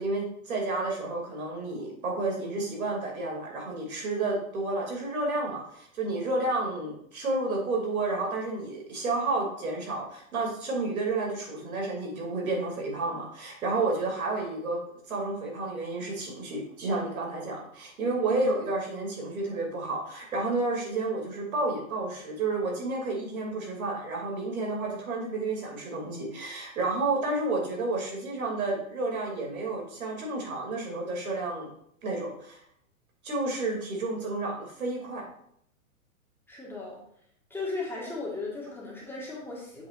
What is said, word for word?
因为在家的时候，可能你包括饮食习惯改变了，然后你吃的多了，就是热量嘛，就你热量摄入的过多，然后但是你消耗减少，那剩余的热量就储存在身体，就会变成肥胖嘛。然后我觉得还有一个造成肥胖的原因是情绪，就像你刚才讲的，因为我也有一段时间情绪特别不好，然后那段时间我就是暴饮暴食，就是我今天可以一天不吃饭，然后明天的话就突然特别特别想吃东西，然后但是我觉得我实际上的热量也没有像正常的时候的摄量那种，就是体重增长的飞快。是的，就是还是我觉得就是可能是跟生活习惯。